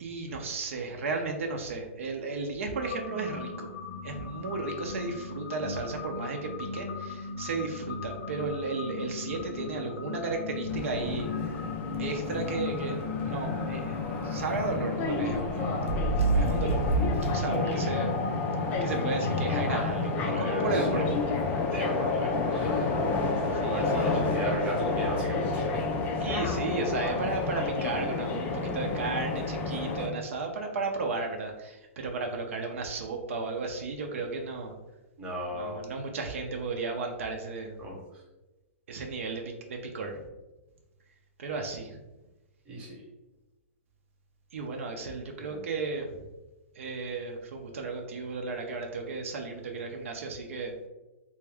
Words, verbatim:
Y no sé, realmente no sé. El, el diez, por ejemplo, es rico. Es muy rico, se disfruta la salsa, por más de que pique, se disfruta. Pero el, el, el siete tiene alguna característica ahí extra que, que no, eh, sabe a dolor. No es, es un dolor. Un sabor que se, que se puede decir que es agradable. Como por el borde. Y sí, o sea, es para, para picar, ¿no? Un poquito de carne chiquito, una asada para, para probar, ¿verdad? Pero para colocarle una sopa o algo así, yo creo que no, no, No, no mucha gente podría aguantar ese, no. ese nivel de, pic- de picor. Pero así. Y sí. Y bueno, Axel, yo creo que eh, fue un gusto hablar contigo. La verdad que ahora tengo que salir, me tengo que ir al gimnasio, así que